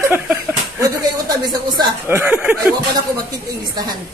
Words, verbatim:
Pwede kayo utang, isang usa. Ay, wala pa na ko magkita yung listahan.